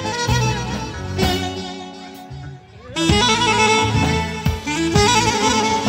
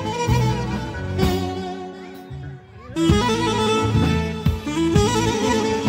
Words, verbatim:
(no speech)